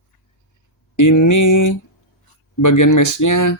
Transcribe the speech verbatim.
Ini bagian mesh-nya